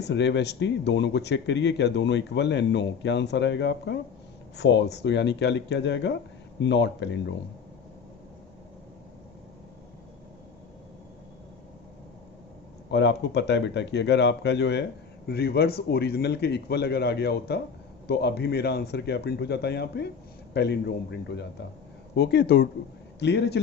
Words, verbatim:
रेव H T दोनों को check करिए क्या दोनों इक्वल है, नो। क्या आंसर आएगा आपका, फॉल्स। तो यानी क्या लिख किया जाएगा, नॉट पैलिंड्रोम। और आपको पता है बेटा कि अगर आपका जो है रिवर्स ओरिजिनल के इक्वल अगर आ गया होता तो अभी मेरा आंसर क्या प्रिंट हो जाता है, यहाँ पे पैलिंड्रोम प्रिंट हो जाता। ओके, तो क्लियर है।